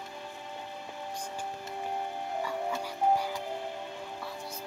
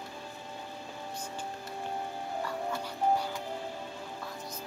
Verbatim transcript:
(no speech)